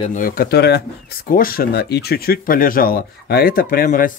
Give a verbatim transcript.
которая скошена и чуть-чуть полежала. А это прям растет.